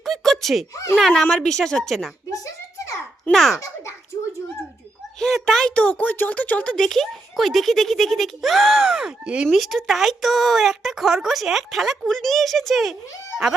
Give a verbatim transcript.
Quick করছে। না না আমার বিশ্বাস হচ্ছে না। বিশ্বাস হচ্ছে না? না। হ্যাঁ তাই তো, কই চল তো চল তো দেখি, কই দেখি দেখি দেখি দেখি এই মিষ্টু, তাই তো একটা খরগোশ এক থালা কুল নিয়ে এসেছে। আবার